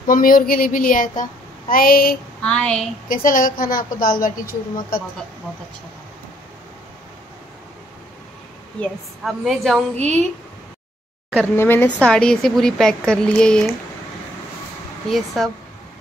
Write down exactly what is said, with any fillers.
Mummy और के लिए भी ले आया था। हाय हाय, कैसा लगा खाना आपको? दाल बाटी चूरमा का बहुत, बहुत अच्छा था। यस, अब मैं जाऊंगी करने। मैंने साड़ी ऐसे पूरी पैक कर ली है, ये ये सब